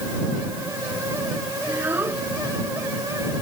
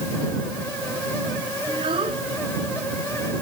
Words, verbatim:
Hello?